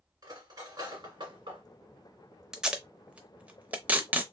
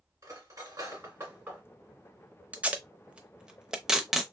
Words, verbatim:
(no speech)